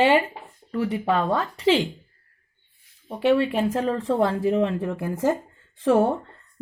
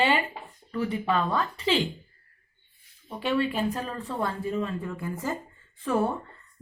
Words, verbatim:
to the power three. Okay, we cancel also one zero, one zero cancel. So